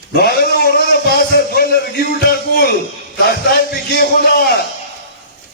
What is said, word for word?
Maana unaona basa kwa na giuta kul tastai pikie kuna